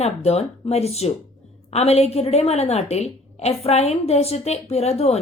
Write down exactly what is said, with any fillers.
അബ്ദോൻ മരിച്ചു. അമലേക്യരുടെ മലനാട്ടിൽ എഫ്രൈം ദേശത്തെ പിറദോൻ